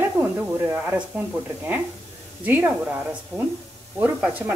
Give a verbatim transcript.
மிளகு வந்து ஒரு அரை ஸ்பூன் போட்டிருக்கேன், ஜீரா ஒரு அரை ஸ்பூன், ஒரு பச்சை